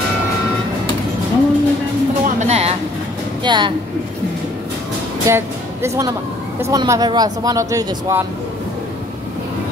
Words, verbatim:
Another one there. Yeah. Yeah. This one of my, this is one of my favourite rides, so why not do this one?